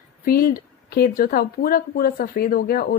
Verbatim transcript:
field खेत जो था पूरा का पूरा सफ़ेद हो गया और